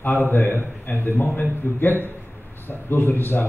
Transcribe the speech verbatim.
are there, and the moment you get those results,